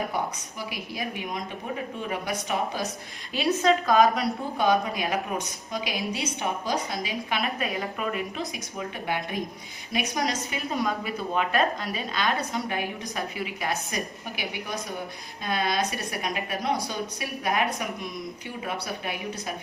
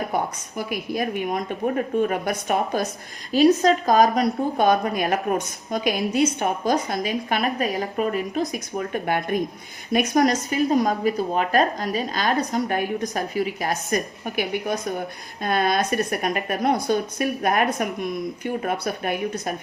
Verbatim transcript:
COX. Okay, here we want to put two rubber stoppers. Insert carbon two carbon electrodes. Okay, in these stoppers, and then connect the electrode into six volt battery. Next one is fill the mug with water and then add some dilute sulfuric acid. Okay, because uh, uh, acid is a conductor, no, so still add some um, few drops of dilute sulfuric